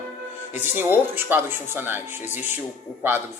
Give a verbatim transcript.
Existem outros quadros funcionais. Existe o, o quadro